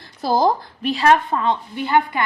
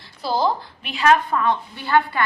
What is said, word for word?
So we have found we have